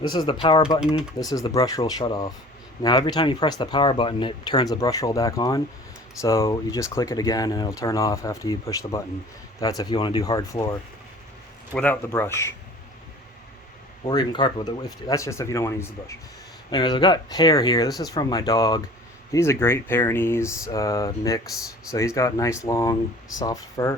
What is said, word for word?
This is the power button, this is the brush roll shutoff. Now every time you press the power button, it turns the brush roll back on. So you just click it again and it'll turn off after you push the button. That's if you want to do hard floor without the brush. Or even carpet with it. If, that's just if you don't want to use the brush. Anyways, I've got hair here. This is from my dog. He's a Great Pyrenees uh, mix. So he's got nice long soft fur.